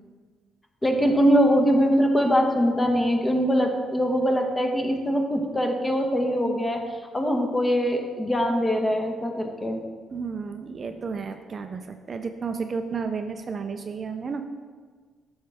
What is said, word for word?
लेकिन उन लोगों की भी फिर कोई बात सुनता नहीं है, कि उनको लग, लोगों को लगता है कि इसने तो कुछ करके वो सही हो गया है, अब हमको ये ज्ञान दे रहा है ऐसा करके। हम्म, ये तो है। अब क्या कर सकते हैं, जितना हो सके उतना अवेयरनेस फैलानी चाहिए हमें ना।